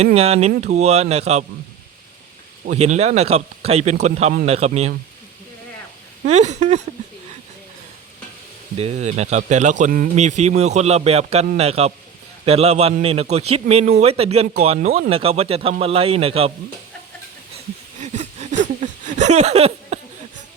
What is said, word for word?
เน้นงานเน้นทัวร์นะครับเห็นแล้วนะครับใครเป็นคนทำนะครับนี่เด้อนะครับแต่ละคนมีฝีมือคนละแบบกันนะครับแต่ละวันนี่นะก็คิดเมนูไว้แต่เดือนก่อนนู้นนะครับว่าจะทำอะไรนะครับ